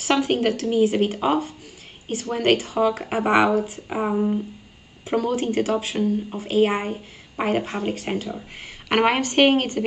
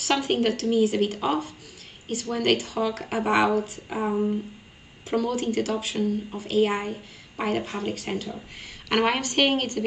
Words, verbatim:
something that to me is a bit off is when they talk about um, promoting the adoption of A I by the public sector. And why I'm saying it's a